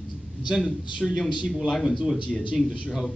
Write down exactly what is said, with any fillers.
真的是用希伯来文做解经的时候，